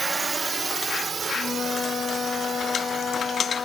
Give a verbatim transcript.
(no speech)